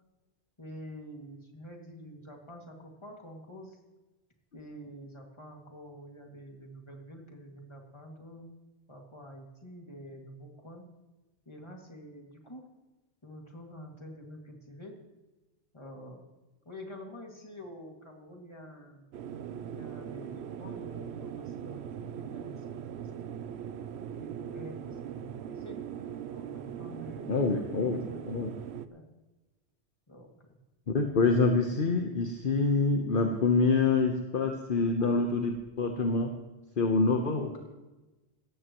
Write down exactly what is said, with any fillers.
Et je me dis, du Japon, chaque fois qu'on cause, et j'apprends encore, il y a des, des nouvelles villes que je viens d'apprendre par rapport à Haïti, des nouveaux coins. Et là, c'est, du coup, je me trouve en train de me cultiver. Euh, oui, également ici au Cameroun, il y a, il y a des, des coins où j'ai commencé à visiter, il y a des sites touristiques que je vais essayer de visiter. Donc, avant de Oh, terminer oh, cette oh. journée. Ouais. Donc, euh, Oui, par exemple, ici, ici, la première espace, c'est dans le département, c'est au nord.